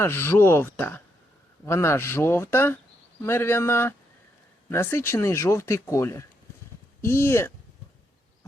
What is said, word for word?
Жовта. Вона жовта, мерв'яна, насичений жовтий колір. І